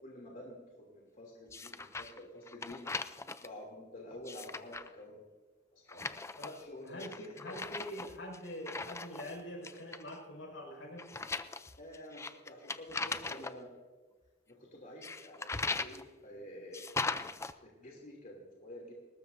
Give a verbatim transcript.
كل ما بدخل من فصل جديد من فصل جديد بقعد الاول على بعض هل في هل في حد حد من العيال دي اتخانق معاك في مره ولا حاجه؟ انا كنت ضعيف، جسمي كان صغير جدا.